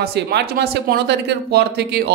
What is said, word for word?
মাসে মার্চ মাসে পনেরো তারিখের পর থেকে